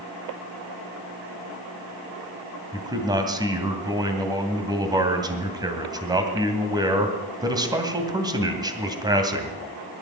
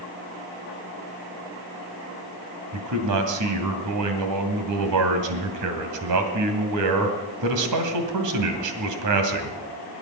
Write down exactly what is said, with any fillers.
You could not see her going along the boulevards in her carriage without being aware that a special personage was passing.